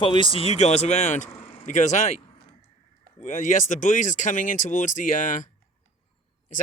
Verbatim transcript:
probably see you guys around. Because, hey, well, yes, the breeze is coming in towards the, uh,